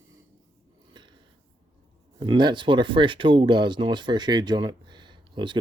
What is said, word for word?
And that's what a fresh tool does. Nice fresh edge on it. So it's got